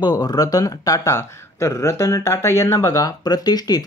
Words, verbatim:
रतन टाटा, तर रतन टाटा यांना बघा प्रतिष्ठित